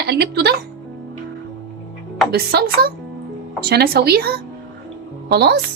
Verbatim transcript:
قلبته ده بالصلصه عشان اسويها خلاص.